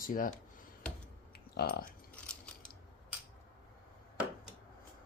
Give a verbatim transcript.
See that? Uh,